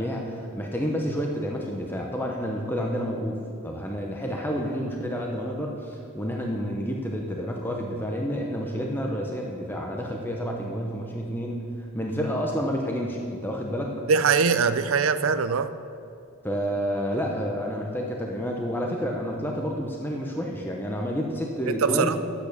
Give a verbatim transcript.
محتاجين بس شويه تدعيمات في الدفاع. طبعا احنا القيد عندنا موقوف، طب هنحاول نحل المشكله دي على قد ما نقدر، وان احنا نجيب تدعيمات قويه في الدفاع، لان احنا مشكلتنا الرئيسيه في الدفاع. انا دخل فيها سبعة اجوان في ماتشين اتنين من فرقه اصلا ما بتهاجمش، انت واخد بالك؟ دي حقيقه دي حقيقه فعلا. اه فلا انا محتاج تدعيمات. وعلى فكره انا طلعت برضه بالسيناريو مش وحش، يعني انا عمال جبت ست انت بصراحه